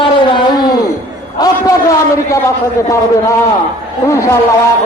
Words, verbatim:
আপনাকে আমেরিকা বাঁচাতে পারবে না ইনশাআল্লাহ।